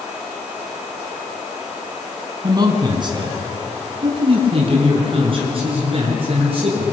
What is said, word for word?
Remarkably so, what do you think of your conscience as events and recipients?